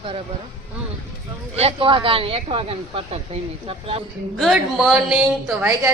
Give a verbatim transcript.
બરાબર એક વાગ્યા એક વાગ્યા પતર થઈ સપ્રાસ. Good morning. તો વાગ્યા